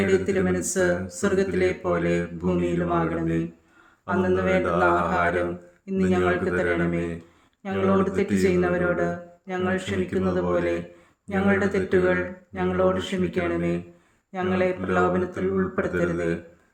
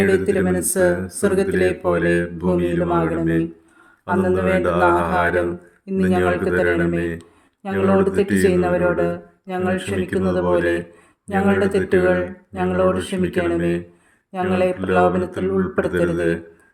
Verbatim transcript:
തിരുമനസ് സ്വർഗത്തിലെ പോലെ ഭൂമിയിലുമാകണമേ. അന്നു വേണ്ടുന്ന ആഹാരം ഇന്ന് ഞങ്ങൾക്ക് തരണമേ. ഞങ്ങളോട് തെറ്റ് ചെയ്യുന്നവരോട് ഞങ്ങൾ ക്ഷമിക്കുന്നത് പോലെ ഞങ്ങളുടെ തെറ്റുകൾ ഞങ്ങളോട് ക്ഷമിക്കണമേ. ഞങ്ങളെ പ്രലോഭനത്തിൽ ഉൾപ്പെടുത്തരുത്,